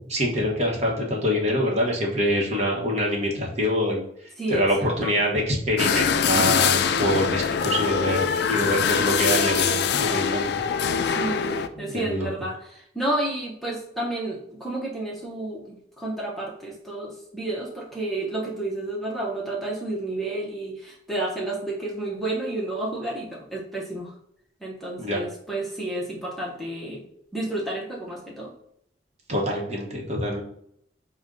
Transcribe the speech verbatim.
sin tener que gastarte tanto dinero, ¿verdad? Que siempre es una, una limitación, Sí, te da la exacto. oportunidad de experimentar juegos distintos y de ver, y de ver qué es lo que hay en el, en el mundo. Sí, Pero es no. verdad. No, y pues también como que tiene su contraparte estos videos, porque lo que tú dices es verdad, uno trata de subir nivel y de dárselas de que es muy bueno y uno va a jugar y no, es pésimo. Ya, Entonces, pues sí es importante disfrutar el juego más que todo. totalmente, total.